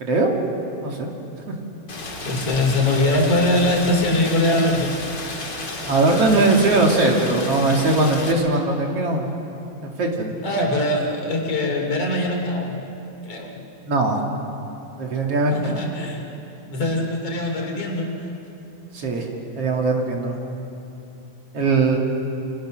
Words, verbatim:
Creo, no sé. Se, se me olvidó cuál era la estación y cuál era la otra. Ahora no sé, lo sé, pero no me sé cuándo empiezo, cuándo termino. En fecha. Ah, pero es que verano ya no estamos, creo. No, definitivamente. Entonces estaríamos derritiendo. Sí, estaríamos derritiendo. El.